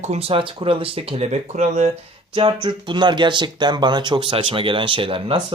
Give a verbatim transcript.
kum saati kuralı, işte kelebek kuralı, cart curt, bunlar gerçekten bana çok saçma gelen şeyler. Nasıl